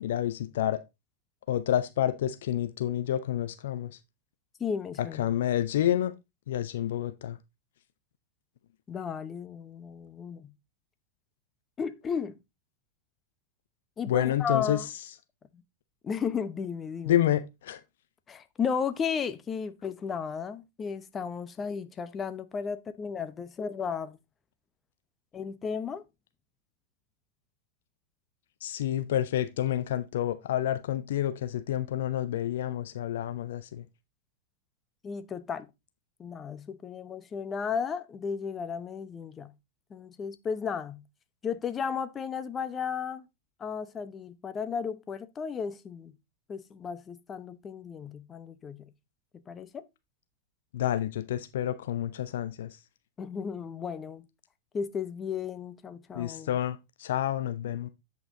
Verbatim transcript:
ir a visitar otras partes que ni tú ni yo conozcamos. Sí, me Acá en suena. Medellín y allí en Bogotá. Dale, de una, de una. Y pues Bueno, nada, entonces, dime, dime. dime. No, que, que pues nada, que estamos ahí charlando para terminar de cerrar el tema. Sí, perfecto, me encantó hablar contigo, que hace tiempo no nos veíamos y hablábamos así. Y total, nada, súper emocionada de llegar a Medellín ya. Entonces, pues nada, yo te llamo apenas vaya a salir para el aeropuerto y así, pues vas estando pendiente cuando yo llegue. ¿Te parece? Dale, yo te espero con muchas ansias. Bueno, que estés bien. Chao, chao. Listo, chao, nos vemos.